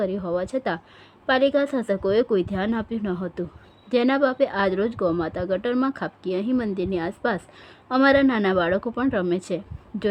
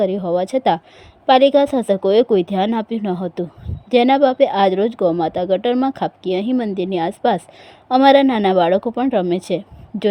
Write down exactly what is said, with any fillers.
કરી હોવા છતાં પાલિકા શાસકોએ કોઈ ધ્યાન આપ્યું ન હતું, જેના બાપે આજરોજ ગૌમાતા ગટરમાં ખાબકી અહીં મંદિરની આસપાસ અમારા નાના બાળકો પણ રમે છે.